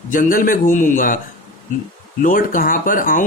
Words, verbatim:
जंगल में घूमूंगा, लौट कहाँ पर आऊँ